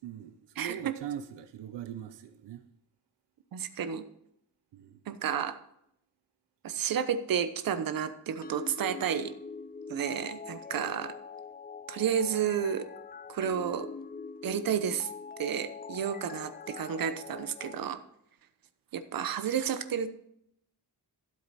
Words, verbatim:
うん、その方がチャンスが広がりますよね。確かに。うん、なんか、調べてきたんだなっていうことを伝えたいので、なんか、とりあえず、これをやりたいですって言おうかなって考えてたんですけど、やっぱ外れちゃってる